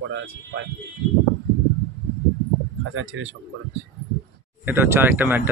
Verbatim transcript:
করা আছে পায়ে খাঁচা ছেড়ে সব করা আছে। এটা হচ্ছে আরেকটা ম্যাট।